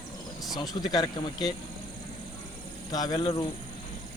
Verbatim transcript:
ಸಂಸ್ಕೃತಿ ಕಾರ್ಯಕ್ರಮಕ್ಕೆ ತಾವೆಲ್ಲರೂ